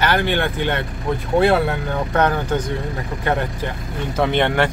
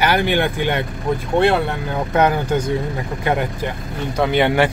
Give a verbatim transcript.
elméletileg, hogy olyan lenne a permetezőnek a keretje, mint amilyennek